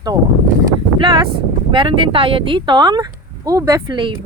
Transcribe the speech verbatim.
to. Plus, meron din tayo ditong ube flavor.